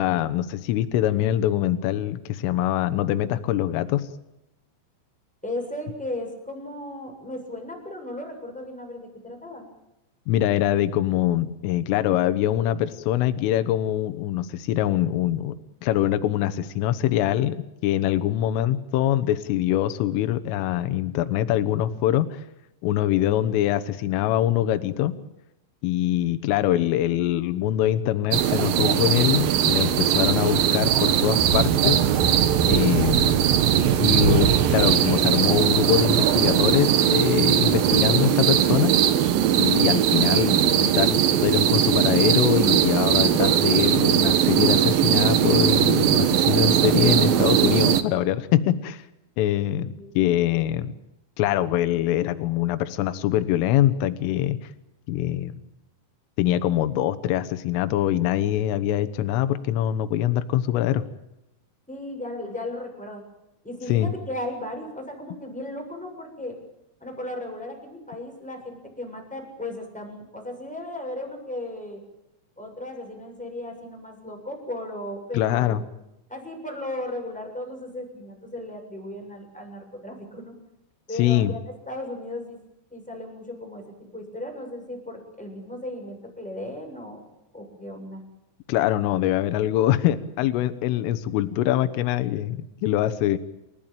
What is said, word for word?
Ah, no sé si viste también el documental que se llamaba No te metas con los gatos. Es el que es como, me suena, pero no lo recuerdo bien a ver de qué trataba. Mira, era de como, eh, claro, había una persona que era como, un- no sé si era un, un- claro, era como un asesino serial que en algún momento decidió subir a internet, a algunos foros, unos videos donde asesinaba a unos gatitos. Y claro, el, el mundo de internet se enojó con él, le empezaron a buscar por todas partes. em, y claro, como se armó un grupo de investigadores eh, investigando a esta persona y al final dar, dieron con su paradero y ahora detrás de él una serie de asesinatos y un asesino en serie en Estados Unidos, para variar. Eh, que, claro, pues él era como una persona súper violenta que, que tenía como dos, tres asesinatos y nadie había hecho nada porque no, no podían dar con su paradero. Sí, ya, ya lo recuerdo. Y sí, fíjate que Sí, hay varios, o sea, como que bien loco, ¿no? Porque, bueno, por lo regular aquí en mi país, la gente que mata, pues está, mu- o sea, sí debe de haber uno que otro asesino en serie así nomás loco, por, pero claro, así por lo regular todos los asesinatos se le atribuyen al, al narcotráfico, ¿no? Pero allá en sí. Estados Unidos sí, sí sale mucho como ese tipo de historias, no sé si por el mismo seguimiento que le den o, o qué onda. Claro, no, debe haber algo, algo en, en- en su cultura más que nada que, que lo hace.